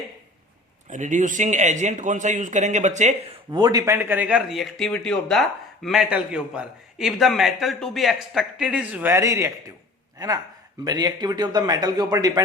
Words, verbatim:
Reducing agent कौन सा use करेंगे बच्चे, वो डिपेंड करेगा रिएक्टिविटी ऑफ द मेटल के ऊपर। If the metal to be extracted is very reactive, है ना, रिएक्टिविटी ऑफ द मेटल के ऊपर डिपेंड